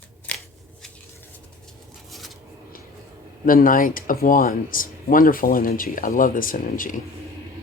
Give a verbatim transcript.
The Knight of Wands. Wonderful energy. I love this energy.